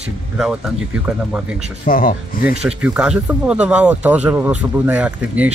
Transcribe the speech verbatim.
Grało tam, gdzie piłka tam była większość. Aha. Większość piłkarzy, to powodowało to, że po prostu był najaktywniejszy.